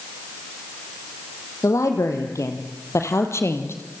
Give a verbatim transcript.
The library again, but how changed.